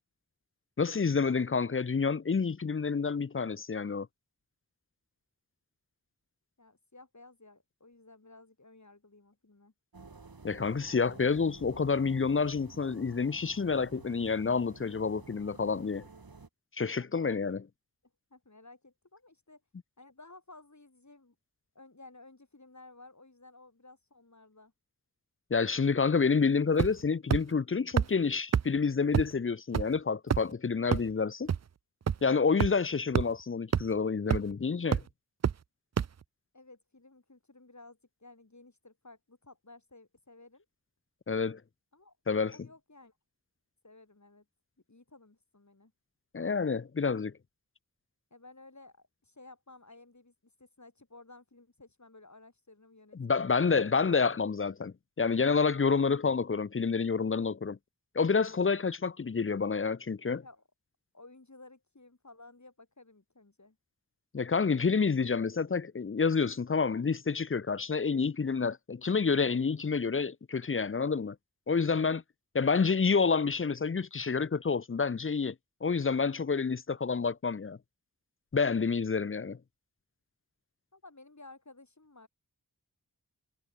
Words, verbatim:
Nasıl izlemedin kanka ya? Dünyanın en iyi filmlerinden bir tanesi yani o. Ya siyah beyaz ya. O yüzden birazcık ön yargılıyım o filme. Ya kanka siyah beyaz olsun o kadar milyonlarca insan izlemiş hiç mi merak etmedin yani ne anlatıyor acaba bu filmde falan diye. Şaşırttın beni yani. Merak ettim ama işte hani daha fazla izleyeceğim ön- yani önce filmler var. O yüzden o biraz sonlarda. Yani şimdi kanka benim bildiğim kadarıyla senin film kültürün çok geniş. Film izlemeyi de seviyorsun yani. Farklı farklı filmler de izlersin. Yani o yüzden şaşırdım aslında on iki Kız Alalı izlemedim deyince. Evet, film kültürüm birazcık yani geniştir. Farklı tatlar sev- severim. Evet, Ama o seversin. yok yani. Severim, evet. İyi tanımışsın beni. Yani birazcık. Ya ben öyle şey yapmam. IMDb listesini açıp oradan film seçmem. Böyle araştırırım Ben, yönetmenini ben de falan. ben de yapmam zaten. Yani genel olarak yorumları falan okurum. Filmlerin yorumlarını okurum. O biraz kolay kaçmak gibi geliyor bana ya çünkü. Ya oyuncuları kim falan diye bakarım ilk önce. Ya kanka film izleyeceğim mesela tak yazıyorsun tamam mı? Liste çıkıyor karşına en iyi filmler. Ya kime göre en iyi, kime göre kötü yani anladın mı? O yüzden ben ya bence iyi olan bir şey mesela yüz kişiye göre kötü olsun. Bence iyi. O yüzden ben çok öyle liste falan bakmam ya. Beğendiğimi izlerim yani. Valla benim bir arkadaşım var.